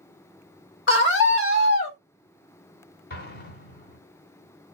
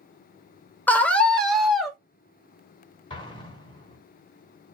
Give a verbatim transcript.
(no speech)